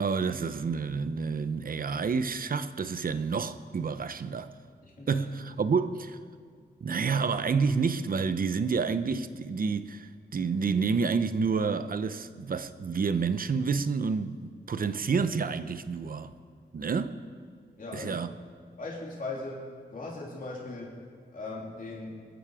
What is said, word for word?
Aber dass es eine, eine, ein A I schafft, das ist ja noch überraschender. Obwohl, naja, aber eigentlich nicht, weil die sind ja eigentlich, die, die, die nehmen ja eigentlich nur alles, was wir Menschen wissen und potenzieren es ja eigentlich nur. Ne? Ja, ist ja. Beispielsweise, du hast ja zum Beispiel ähm, den